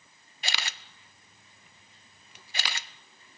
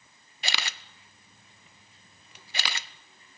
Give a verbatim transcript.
(no speech)